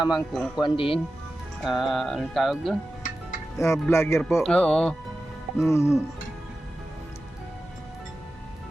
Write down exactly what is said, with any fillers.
Naman kung kuwan din, uh, anong tawag doon? Uh, vlogger po? Oo. Mm-hmm.